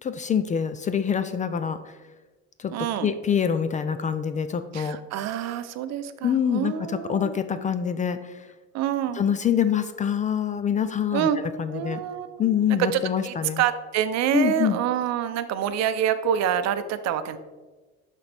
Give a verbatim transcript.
ちょっと神経すり減らしながら、ちょっとうん。ピピエロみたいな感じでちょっとああ、そうですか。うーん、なんかちょっとおどん。けた感じでうん。「楽しんでますか？皆さん」うん。うーん。みたいな感じで、うんうん、なんかちょっとやってましたね。気使ってね、うんうん。うん、なんか盛り上げ役をやられてたわけ